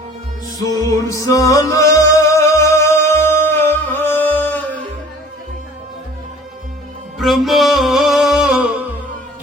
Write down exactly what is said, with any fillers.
sorsalar Brahma